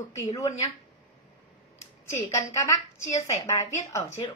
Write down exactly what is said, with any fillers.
cực kỳ luôn nhá. Chỉ cần các bác chia sẻ bài viết ở chế độ